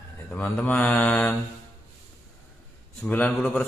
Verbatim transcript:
Teman-teman, sembilan puluh persen